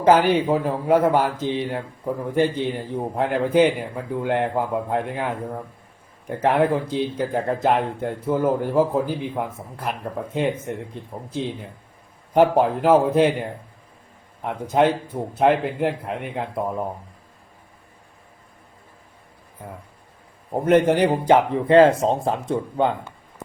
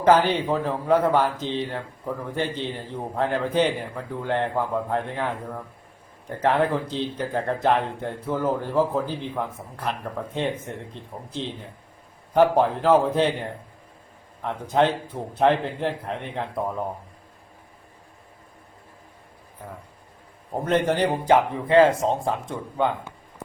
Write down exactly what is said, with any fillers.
การที่คนของรัฐบาลจีนเนี่ยคนของประเทศจีนเนี่ยอยู่ภายในประเทศเนี่ยมันดูแลความปลอดภัยได้ง่ายใช่ไหมครับแต่การให้คนจีนกระจายกระจายอยู่แต่ทั่วโลกโดยเฉพาะคนที่มีความสำคัญกับประเทศเศรษฐกิจของจีนเนี่ยถ้าปล่อยอยู่นอกประเทศเนี่ยอาจจะใช้ถูกใช้เป็นเงื่อนไขในการต่อรองอ่าผมเลยตอนนี้ผมจับอยู่แค่ สองสาม จุดว่า